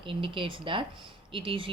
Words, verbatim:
indicates that it is